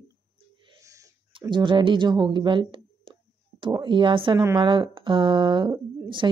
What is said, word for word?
जो रेडी जो होगी बेल्ट। तो ये आसन हमारा आ, सही